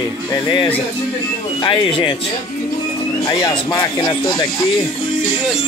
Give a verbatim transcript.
Beleza? Aí, gente. Aí as máquinas todas aqui.